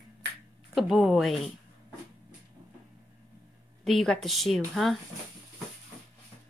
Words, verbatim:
Good boy. There you got the shoe, huh?